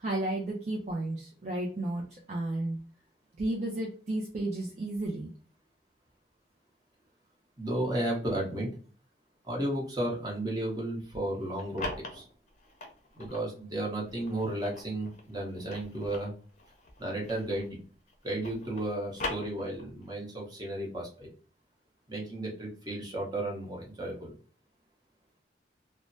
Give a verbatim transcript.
highlight the key points, write notes, and revisit these pages easily. Though I have to admit, audiobooks are unbelievable for long road trips because they are nothing more relaxing than listening to a narrator guide you, guide you through a story while miles of scenery pass by, making the trip feel shorter and more enjoyable.